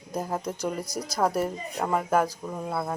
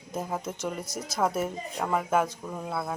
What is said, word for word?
দেখাতে চলেছি ছাদের আমার গাছগুলো লাগানো।